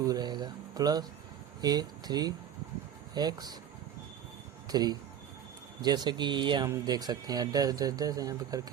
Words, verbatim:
To रहेगा plus ए three x three. जैसे कि ये हम देख सकते हैं डैश डैश डैश यहाँ पे करके